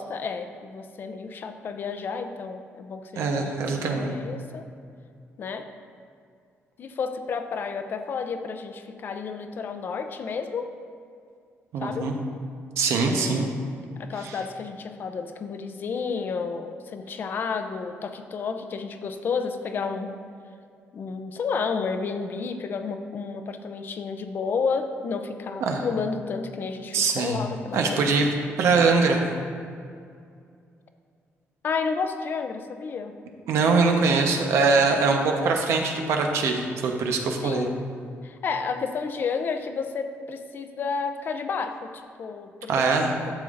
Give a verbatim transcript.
É, você é meio chato pra viajar, então é bom que você já É, exatamente. conheça, né? Se fosse pra praia, eu até falaria pra gente ficar ali no litoral norte mesmo, sabe? Uhum. Sim, sim. Aquelas cidades que a gente tinha falado antes, que Murizinho, Santiago, Toque-Toque, que a gente gostou, às vezes pegar um, um, sei lá, um Airbnb, pegar um, um apartamentinho de boa, não ficar Ah, acumulando tanto que nem a gente ficou lá sim. naquela A gente vez. podia ir pra Angra. Ai, não gosto de Angra, sabia? Não, eu não conheço. É, é um pouco pra frente de Paraty. Foi por isso que eu falei. É, a questão de Angra é que você precisa ficar de barco, tipo, porque Ah, é?